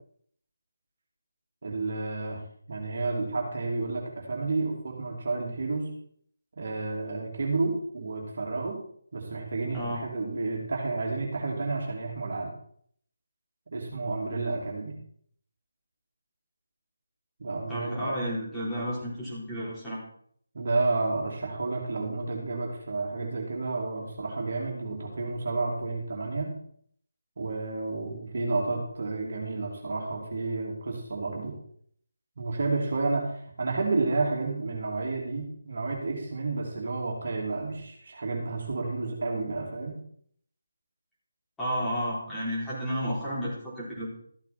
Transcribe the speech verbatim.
ال يعني هي الحبكة، هي بيقول لك a family of former child heroes آه كبروا واتفرقوا، بس محتاجين اه يتحدوا بيتحدوا عايزين يتحدوا تاني عشان يحموا العالم. اسمه امبريلا اكاديمي. ده طب امبريلا. اه ده, ده ما سمعتوش قبل كده بصراحة. ده رشحهولك لو مودك جابك في حاجات زي كده، هو بصراحة جامد وتقييمه سبعة بوينت تمانية، و- وفي لقطات جميلة بصراحة، وفي قصة برضه مشابه شوية. أنا أنا أحب اللي هي حاجات من النوعية دي، نوعية إكس مين، بس اللي هو واقعي بقى، مش مش حاجات بقى سوبر هيروز قوي بقى، فاهم؟ اه اه يعني لحد ان انا مؤخرا بقيت افكر كده.